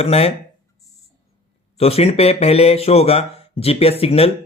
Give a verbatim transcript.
करना है। तो स्क्रीन पे पहले शो होगा जीपीएस सिग्नल।